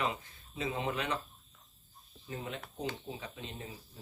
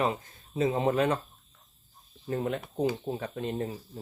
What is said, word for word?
น้องหนึ่งเอาหมดเลยเนาะหนึ่งหมดแล้วกุ้งกุ้งกับตัวนี้หนึ่ง